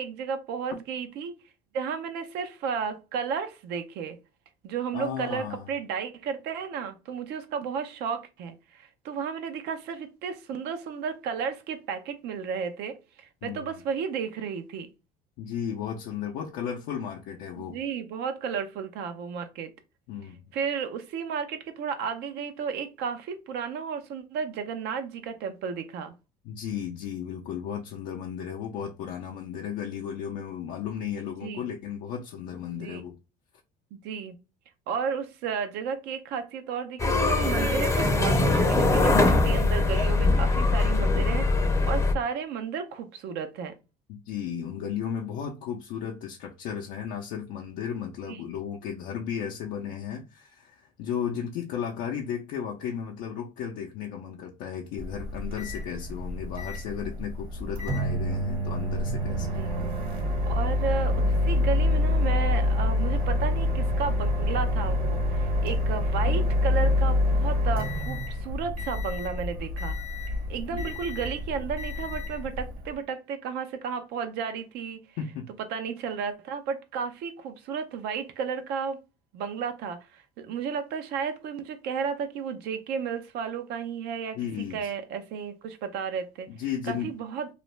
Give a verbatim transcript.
एक जगह पहुंच गई थी जहां मैंने सिर्फ कलर्स देखे, जो हम लोग कलर हाँ। कपड़े डाई करते हैं ना, तो मुझे उसका बहुत शौक है। तो वहां मैंने देखा सिर्फ इतने सुंदर सुंदर कलर्स के पैकेट मिल रहे थे। मैं तो बस हम्म। वही देख रही थी। जी बहुत सुंदर, बहुत कलरफुल मार्केट है वो। जी बहुत कलरफुल था वो मार्केट। हम्म। फिर उसी मार्केट के थोड़ा आगे गई तो एक काफी पुराना और सुंदर जगन्नाथ जी का टेम्पल दिखा। जी जी बिल्कुल, बहुत सुंदर मंदिर है वो, बहुत पुराना मंदिर है, गली गलियों में मालूम नहीं है लोगों को, जी लेकिन बहुत सुंदर मंदिर है जी वो। जी। और उस अ, जगह की एक खासियत और दिखी कि वो मंदिरें तो बहुत छोटी छोटी हैं, काफी अंदर गलियों में काफी सारी मंदिरें हैं और सारे मंदिर खूबसूरत हैं। जी उन गलियों में बहुत खूबसूरत स्ट्रक्चर्स हैं, ना सिर्फ मंदिर, मतलब जी लोगों के घर भी ऐसे बने हैं जो जिनकी कलाकारी देख के वाकई में मतलब रुक कर देखने का मन करता है कि ये घर अंदर से कैसे होंगे, बाहर से अगर इतने खूबसूरत बनाए गए हैं तो अंदर से कैसे जी। होंगे। और अ, उसी गली में ना मैं अ, मुझे पता नहीं किसका बंगला था वो, एक वाइट कलर का बहुत अ, खूबसूरत सा बंगला मैंने देखा। एकदम बिल्कुल गली के अंदर नहीं था, बट मैं भटकते भटकते कहाँ से कहाँ पहुंच जा रही थी तो पता नहीं चल रहा था, बट काफी खूबसूरत वाइट कलर का बंगला था। मुझे लगता है शायद कोई मुझे कह रहा था कि वो जेके मिल्स वालों का ही है या किसी का जी है, ऐसे ही कुछ बता रहे थे। जी जिन काफी बहुत